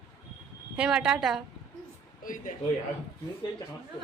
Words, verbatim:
Hema tata.